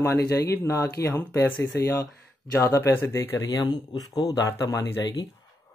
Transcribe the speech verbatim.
मानी जाएगी, ना कि हम पैसे से या ज़्यादा पैसे देकर ही हम उसको उदारता मानी जाएगी।